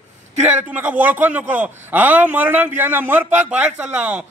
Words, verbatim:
कितें रे तूं म्हाका वळखोन नको हांव मरणाक भियेना मरपाक भायर सरला हांव